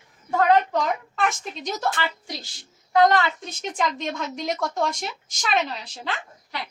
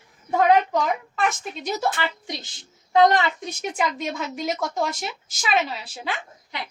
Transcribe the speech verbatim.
ধরার পর পাশ থেকে যেহেতু আটত্রিশ, তাহলে আটত্রিশকে চার দিয়ে ভাগ দিলে কত আসে? সাড়ে নয় আসে না? হ্যাঁ,